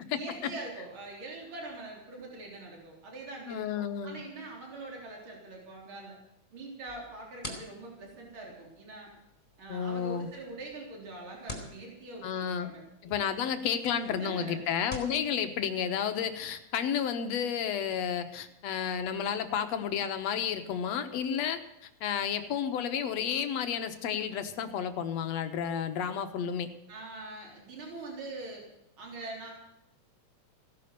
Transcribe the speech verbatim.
இயற்கையா இருக்கும். அ இயல்பா நம்ம குடும்பத்தில என்ன நடக்கும்? அதே தான் அங்க இருக்கும். ஆனா ஆ. என்ன அவங்களோட கலாச்சாரத்தில இருக்கும். அங்க அந்த நீட்டா பார்க்கறக்கு வந்து ரொம்ப ப்ளசன்ட்டா இருக்கும். ஏன்னா, அ அவங்க ஒரு ஓ! சில உடைகள் கொஞ்சம் அழகா இருக்கும். நேர்த்தியா ஆ. உடுத்திருப்பாங்க. இப்ப நான் அதாங்க கேட்கலான்ட்டு இருந்தேன் உங்ககிட்ட. உடைகள் எப்படிங்க? ஏதாவது கண்ணு வந்து அ நம்மளால பார்க்க முடியாத மாரி இருக்குமா? இல்ல அ எப்பவும் போலவே ஒரே மாரியான ஸ்டைல் ட்ரெஸ் தான் ஃபாலோ பண்ணுவாங்களா? ட்ரா ட்ராமா ஃபுல்லுமே. ஆ தினமும் வந்து அங்க நான்